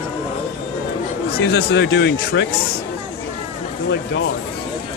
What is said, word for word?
Seems as if they're doing tricks. They're like dogs.